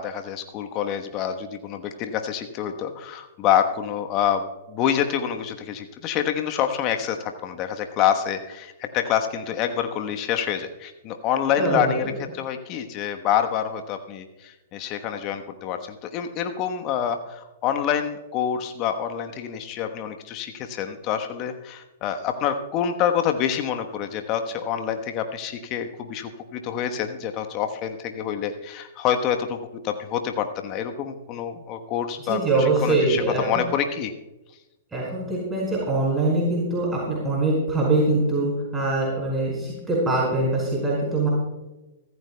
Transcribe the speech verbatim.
দেখা যায় school, college বা যদি কোনো ব্যক্তির কাছে শিখতে হইতো বা কোনো আ বই জাতীয় কোনো কিছু থেকে শিখতে হতো, সেটা কিন্তু সবসময় অ্যাক্সেস থাকতো না। দেখা যায় ক্লাসে একটা ক্লাস কিন্তু একবার করলেই শেষ হয়ে যায়। কিন্তু অনলাইন হুম, হুম, লার্নিং হুম, এর হুম। ক্ষেত্রে হয় কি যে বারবার হয়তো আপনি এ সেখানে জয়েন করতে পারছেন। তো এম এরকম আ অনলাইন কোর্স বা অনলাইন থেকে নিশ্চয়ই আপনি অনেক কিছু শিখেছেন। তো আসলে আ আপনার কোনটার কথা বেশি মনে পড়ে? যেটা হচ্ছে অনলাইন থেকে আপনি শিখে খুব বেশি উপকৃত হয়েছেন, যেটা হচ্ছে অফলাইন থেকে হইলে হয়তো এতটা উপকৃত আপনি হতে পারতেন না। এরকম কোনো ও কোর্স জি, বা জি, কোনো শিক্ষণীয় অবশ্যই। দৃশ্যের কথা এখন মনে পড়ে কি? এখন দেখবেন যে অনলাইনে কিন্তু আপনি অনেকভাবেই কিন্তু আ মানে শিখতে পারবেন বা শেখার কিন্তু